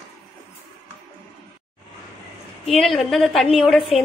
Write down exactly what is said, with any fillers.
ஈரல் வந்து அந்த தண்ணியோட சேர்ந்து